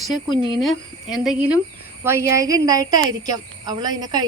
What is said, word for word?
പക്ഷെ കുഞ്ഞിന് എന്തെങ്കിലും വയ്യായ്ക ഉണ്ടായിട്ടായിരിക്കാം അവൾ അതിനെ കഴി